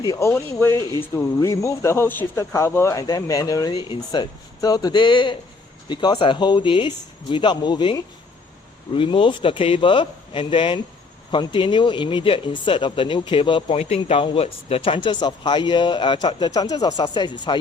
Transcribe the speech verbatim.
The only way is to remove the whole shifter cover and then manually insert. So today, because I hold this without moving, remove the cable and then continue immediate insert of the new cable pointing downwards. The chances of higher, uh, ch the chances of success is higher.